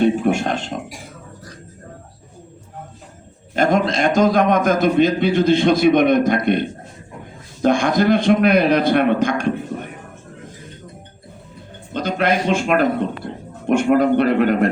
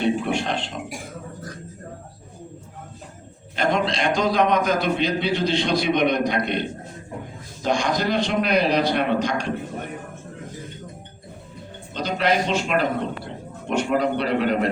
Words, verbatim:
প্রশাসক। এখন এত জামাত এত বিএনপি যদি সচিবালয়ে থাকে তা হাসিনার সামনে এরা থাকলো কত প্রায় পোস্টমর্টম করতো, পোস্টমর্টম করে করে